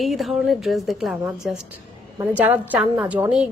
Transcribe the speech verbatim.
এই ধরনের ড্রেস দেখলে আমার জাস্ট মানে যারা চান না যে অনেক